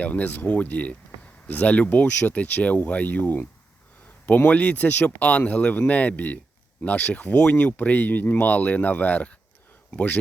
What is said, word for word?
В незгоді, за любов, що тече у гаю. Помоліться, щоб ангели в небі наших воїнів приймали наверх, бо